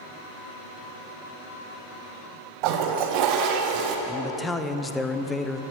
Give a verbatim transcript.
Battalions, their invader